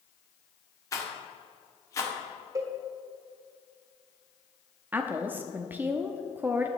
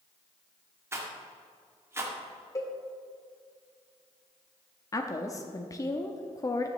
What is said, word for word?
Apples, when peeled, cored,